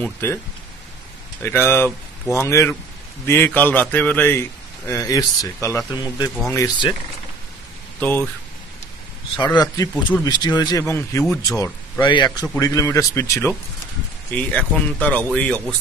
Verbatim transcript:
মুহূর্তে এটা পোহাংয়ের দিয়ে কাল রাতের বেলায় এসছে, কাল রাতের মধ্যে পোহাং এসছে। তো সারা রাত্রি প্রচুর বৃষ্টি হয়েছে এবং হিউজ ঝড়, প্রায় একশো কুড়ি কিলোমিটার স্পিড ছিল। এই এখন তার এই অবস্থা